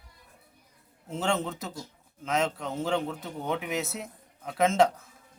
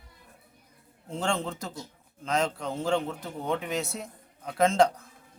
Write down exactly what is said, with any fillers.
ఉంగరం గుర్తుకు నా యొక్క ఉంగరం గుర్తుకు ఓటు వేసి అఖండ